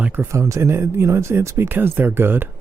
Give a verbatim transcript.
microphones, and it, you know, it's it's because they're good.